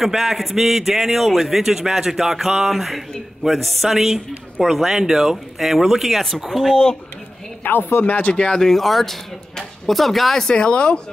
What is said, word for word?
Welcome back, it's me, Daniel, with Vintage Magic dot com. We're in sunny Orlando, and we're looking at some cool Alpha Magic Gathering art. What's up, guys? Say hello.